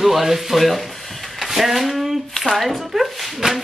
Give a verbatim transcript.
So alles teuer. Ähm, Zahlensuppe,